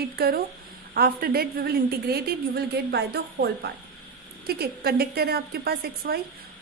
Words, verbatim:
करो, after that we will integrate it, you will get by the whole part. ठीक है, conductor है आपके पास एक्स वाई,